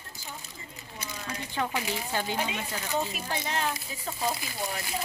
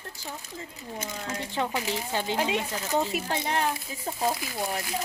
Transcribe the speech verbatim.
The chocolate one. Ate chocolate, sabi mo masarap yun. Coffee pala. This is a coffee one.